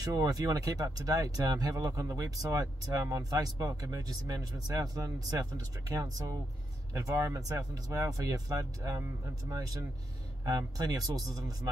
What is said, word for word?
Sure, if you want to keep up to date, um, have a look on the website, um, on Facebook, Emergency Management Southland, Southland District Council, Environment Southland as well for your flood um, information. Um, plenty of sources of information.